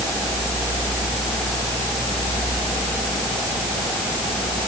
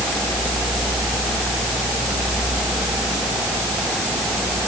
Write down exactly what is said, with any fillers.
(no speech)